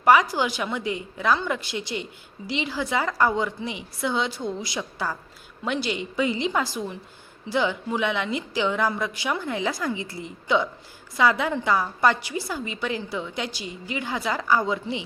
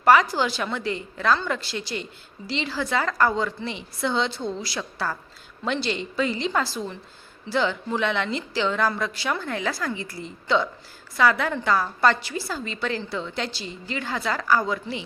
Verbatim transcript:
पाच वर्षामध्ये रामरक्षेचे दीड हजार आवर्तने सहज होऊ शकतात. म्हणजे पहिलीपासून जर मुलाला नित्य रामरक्षा म्हणायला सांगितली तर साधारणतः पाचवी सहावीपर्यंत त्याची दीड हजार आवर्तने